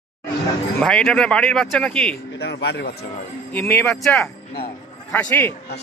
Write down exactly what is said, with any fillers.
ভাই এটা আপনার বাড়ির বাচ্চা নাকি? এটা আমার বাড়ির বাচ্চা ভাই। এই মেয়ে বাচ্চা না, খাসি?